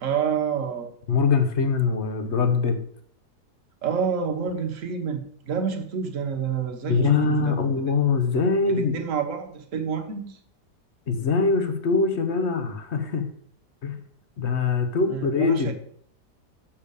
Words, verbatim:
اه. مورجان فريمان وبراد بيت. اه مورجان فريمان، لا ما شفتوش ده، انا ده انا ازاي ما يا شفتوش ده ده- ده- الله، ازاي؟ الاتنين مع بعض في فيلم واحد. ازاي ما شفتوش يا جدع؟ ده توب مم، وانا ريتد. شايف